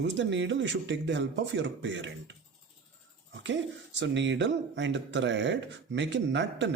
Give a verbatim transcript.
use the needle, you should take the help of your parent. Okay, so needle and thread make a nut